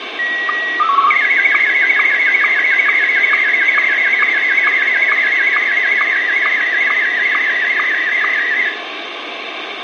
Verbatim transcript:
(no speech)